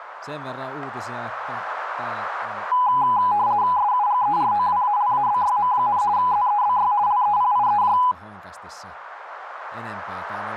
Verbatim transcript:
Sen verran uutisia, että tämä on minun eli Ollen viimeinen Honcastin kausi, eli, eli tota, mä en jatka Honcastissa enempää. Tämä on